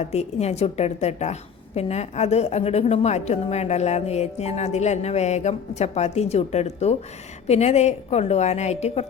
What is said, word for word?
ചപ്പാത്തി ഞാൻ ചുട്ടെടുത്തിട്ടാ. പിന്നെ അത് അങ്ങോട്ടും ഇങ്ങോട്ടും മാറ്റൊന്നും വേണ്ടല്ലോ എന്ന് വിചാരിച്ച് ഞാൻ അതിൽ തന്നെ വേഗം ചപ്പാത്തിയും ചുട്ടെടുത്തു. പിന്നെ അത് കൊണ്ടുപോകാനായിട്ട്